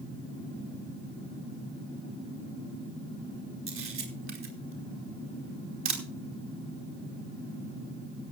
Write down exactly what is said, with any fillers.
(no speech)